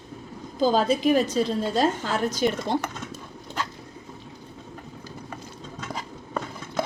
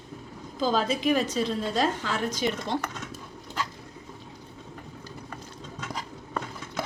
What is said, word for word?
இப்போ வதக்கி வச்சுருந்ததை அரைச்சி எடுத்துப்போம்.